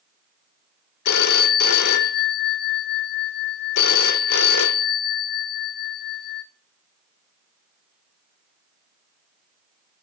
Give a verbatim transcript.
(no speech)